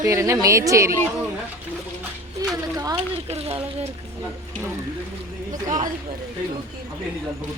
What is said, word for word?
பேர் என்ன? மேச்சேரி. காது இருக்கிறது அழகா இருக்கு. காது பாரு.